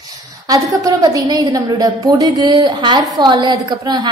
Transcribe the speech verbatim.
அதுக்கப்புறம் பாத்தீங்கன்னா இது நம்மளோட பொடுகு, ஹேர் ஃபால், அதுக்கப்புறம்